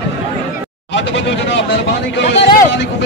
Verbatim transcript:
मेहरबानी करो।